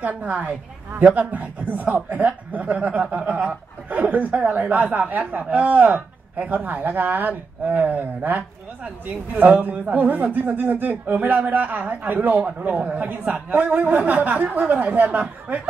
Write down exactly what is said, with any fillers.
กันถ่ายเดี๋ยวกันถ่ายคือสอบแอคไม่ใช่อะไรหรอกสอบแอคสอบแอคให้เขาถ่ายละกันเออนะมือสั่นจริงเออมือสั่นมือสั่นจริงสั่นจริงสั่นจริงเออไม่ได้ไม่ได้อ่ะให้อนุโลมอนุโลมพากินสันครับโอ้ยโอ้ยโอ้ยมาถ่ายแทนมา